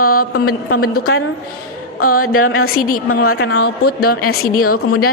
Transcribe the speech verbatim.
pembentukan uh, dalam L C D, mengeluarkan output dalam L C D, lalu kemudian